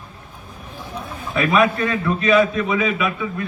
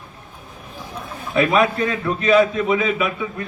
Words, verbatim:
এই মাঝখানে ঢুকে আছে বলে ডক্টর